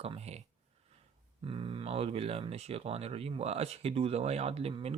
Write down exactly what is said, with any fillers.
कम है। औज़ु बिल्लाहि मिनश शैतानिर रजीम। व अशहिदू ज़वाय अदलिम मिन